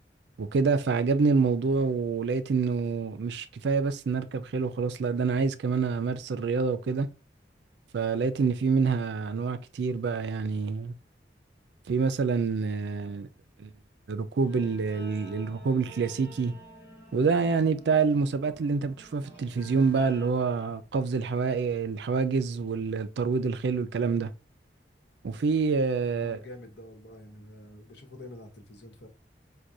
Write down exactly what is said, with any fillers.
وكده. فعجبني الموضوع، ولقيت انه مش كفاية بس ان اركب خيل وخلاص، لا ده انا عايز كمان امارس الرياضة وكده. فلقيت ان في منها انواع كتير بقى يعني. في مثلا آه، ركوب ال- ال- الركوب الكلاسيكي، وده يعني بتاع المسابقات اللي انت بتشوفها في التلفزيون بقى، اللي هو قفز الحوا- الحواجز والترويض الخيل والكلام ده. وفي اه، آه، جامد ده والله، يعني أنا بشوفه دايما على التلفزيون فعلا.